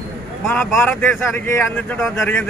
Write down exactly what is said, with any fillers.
మన భారతదేశానికి అందించడం జరిగింది.